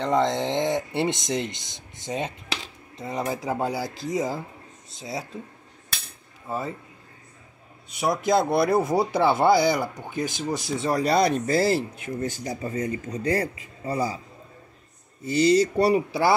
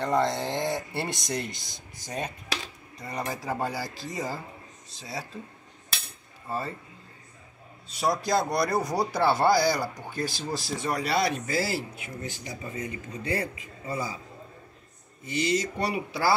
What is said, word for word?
ela é M seis, certo? Então ela vai trabalhar aqui, ó, certo? Olha. Só que agora eu vou travar ela, porque se vocês olharem bem, deixa eu ver se dá pra ver ali por dentro, olha lá. E quando trava